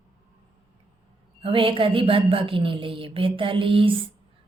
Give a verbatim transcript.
હવે એકાદી બાદબાકીની લઈએ. બેતાલીસ